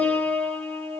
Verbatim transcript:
(no speech)